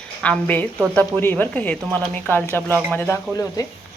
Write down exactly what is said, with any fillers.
आंबे तोतापुरी बरं का, हे तुम्हाला मी कालच्या ब्लॉगमध्ये दाखवले होते.